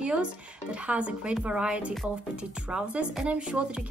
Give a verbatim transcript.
videos that has a great variety of petite trousers, and I'm sure that you can